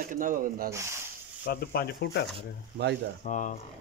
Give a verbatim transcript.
कितना बंदा था? कद पाँच फुट है भाई दा। हाँ